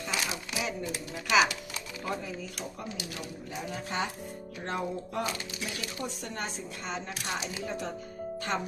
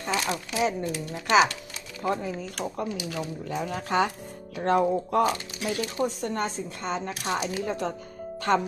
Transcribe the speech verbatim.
นะคะเอาแค่หนึ่งนะคะเพราะในนี้เขาก็มีนมอยู่แล้วนะคะเราก็ไม่ได้โฆษณาสินค้านะคะอันนี้เราจะทำ